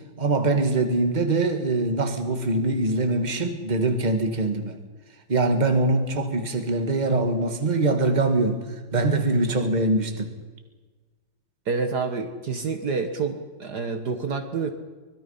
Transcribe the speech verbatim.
Ama ben izlediğimde de e, nasıl bu filmi izlememişim dedim kendi kendime. Yani ben onun çok yükseklerde yer almasını yadırgamıyorum. Ben de filmi çok beğenmiştim. Evet abi, kesinlikle çok e, dokunaklı